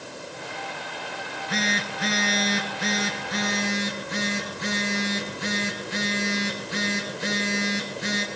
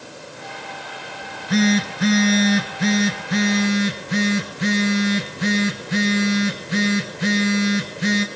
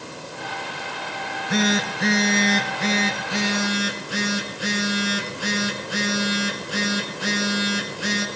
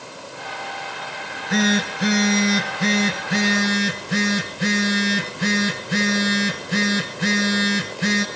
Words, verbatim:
(no speech)